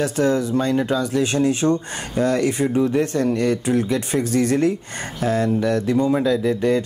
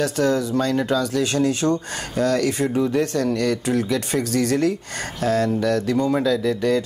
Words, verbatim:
Just a minor translation issue. Uh, if you do this, and it will get fixed easily. And uh, the moment I did it,